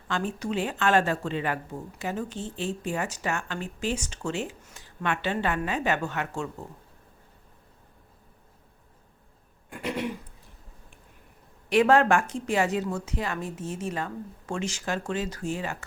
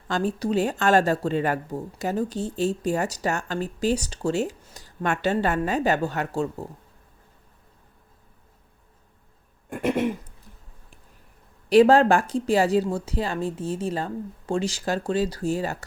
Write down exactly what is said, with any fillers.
আমি তুলে আলাদা করে রাখবো, কেন কি এই পেঁয়াজটা আমি পেস্ট করে মাটন রান্নায় ব্যবহার করব। এবার বাকি পেঁয়াজের মধ্যে আমি দিয়ে দিলাম পরিষ্কার করে ধুয়ে রাখা